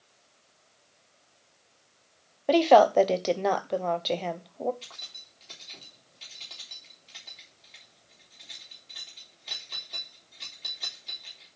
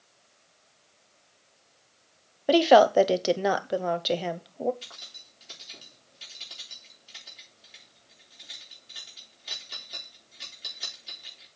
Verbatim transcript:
But he felt that it did not belong to him.